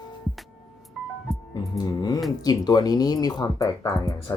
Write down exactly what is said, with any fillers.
กลิ่นตัวนี้นี่มีความแตกต่างอย่างชัด